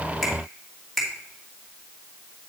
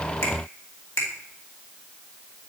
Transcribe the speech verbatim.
(no speech)